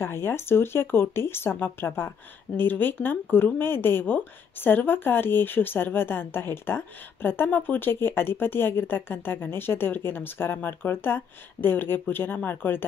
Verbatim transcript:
కాయ సూర్యకోటి ಸಮಪ್ರಭ ನಿರ್ವಿಘ್ನಂ ಕುರು ಮೇ ದೇವೋ ಸರ್ವಕಾರ್ಯೇಷು ಸರ್ವದಾ ಅಂತ ಹೇಳ್ತಾ ಪ್ರಥಮ ಪೂಜೆಗೆ ಅಧಿಪತಿಯಾಗಿರ್ತಕ್ಕಂಥ ಗಣೇಶ ದೇವರಿಗೆ ನಮಸ್ಕಾರ ಮಾಡ್ಕೊಳ್ತಾ ದೇವರಿಗೆ ಪೂಜೆನ ಮಾಡ್ಕೊಳ್ತಾ